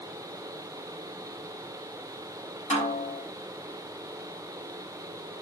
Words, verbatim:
(no speech)